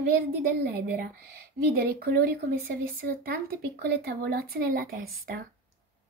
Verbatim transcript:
verdi dell'edera, videro i colori come se avessero tante piccole tavolozze nella testa.